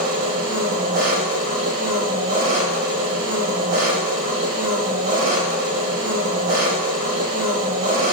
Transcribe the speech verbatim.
(no speech)